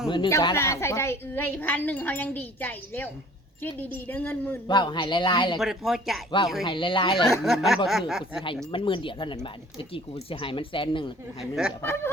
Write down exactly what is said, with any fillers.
เจ้านาใส่ได้เอ้ยพันหนึ่งเขายังดีใจเร็วคิดดีๆได้เงินหมื่นว้าวให้ลายๆเลยพอใจว้าวให้ลายๆเลยมันบ่ถือกูสิให้มันหมื่นเดียวเท่านั้นบาทตะกี้กูสิให้มันแสนหนึ่งให้หมื่นเดียว